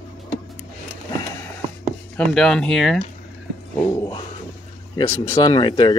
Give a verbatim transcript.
Come down here. Oh, you got some sun right there.